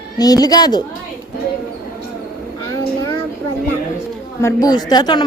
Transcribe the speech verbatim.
నీళ్ళు కాదు మరి బూస్తా తొండ